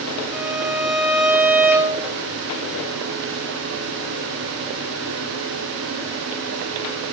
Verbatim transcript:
(no speech)